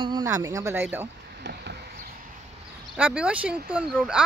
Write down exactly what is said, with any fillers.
Namin nga balay daw. Grabe, Washington Road.